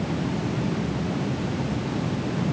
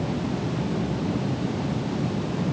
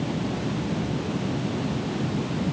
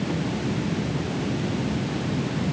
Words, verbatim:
(no speech)